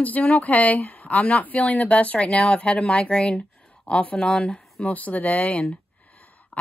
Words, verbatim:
I'm doing okay. I'm not feeling the best right now. I've had a migraine off and on most of the day, and